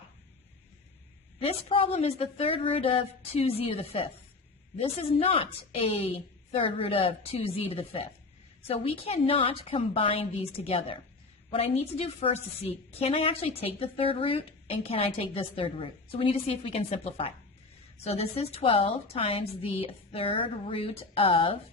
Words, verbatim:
This problem is the third root of two z to the fifth. This is not a third root of two z to the fifth. So we cannot combine these together. What I need to do first is see, can I actually take the third root and can I take this third root? So we need to see if we can simplify. So this is twelve times the third root of